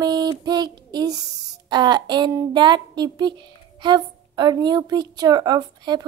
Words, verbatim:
pig is uh, and that the pig have a new picture of happy.